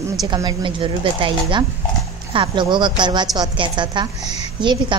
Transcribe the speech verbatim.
मुझे कमेंट में ज़रूर बताइएगा आप लोगों का करवा चौथ कैसा था, ये भी